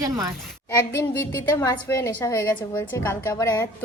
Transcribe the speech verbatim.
মাছ একদিন বৃত্তিতে মাছ পেয়ে নেশা হয়ে গেছে, বলছে কালকে আবার এত